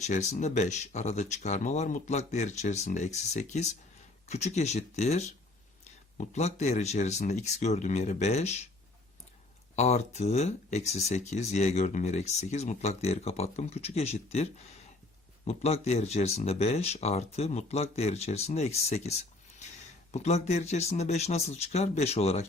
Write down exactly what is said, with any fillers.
içerisinde beş. Arada çıkarma var. Mutlak değer içerisinde eksi sekiz. Küçük eşittir. Mutlak değer içerisinde x gördüğüm yere beş. Artı eksi sekiz. Y gördüğüm yere eksi sekiz. Mutlak değeri kapattım. Küçük eşittir. Mutlak değer içerisinde beş artı mutlak değer içerisinde eksi sekiz. Mutlak değer içerisinde beş nasıl çıkar? beş olarak